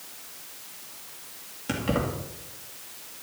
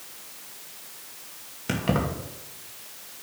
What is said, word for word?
(no speech)